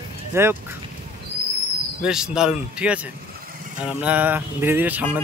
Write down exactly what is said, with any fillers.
যাই হোক বেশ দারুণ, ঠিক আছে। আর আমরা ধীরে ধীরে সামনে